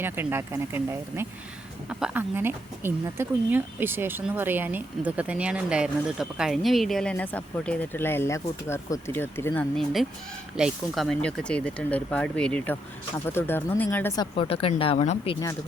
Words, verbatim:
ഒക്കെ ഉണ്ടാക്കാനൊക്കെ ഉണ്ടായിരുന്നേ. അപ്പോൾ അങ്ങനെ ഇന്നത്തെ കുഞ്ഞു വിശേഷം എന്ന് പറയാൻ ഇതൊക്കെ തന്നെയാണ് ഉണ്ടായിരുന്നത് കേട്ടോ. അപ്പോൾ കഴിഞ്ഞ വീഡിയോയിൽ എന്നെ സപ്പോർട്ട് ചെയ്തിട്ടുള്ള എല്ലാ കൂട്ടുകാർക്കും ഒത്തിരി ഒത്തിരി നന്ദിയുണ്ട്. ലൈക്കും കമൻറ്റും ഒക്കെ ചെയ്തിട്ടുണ്ട് ഒരുപാട് പേര് കേട്ടോ. അപ്പോൾ തുടർന്നും നിങ്ങളുടെ സപ്പോർട്ടൊക്കെ ഉണ്ടാവണം. പിന്നെ അത്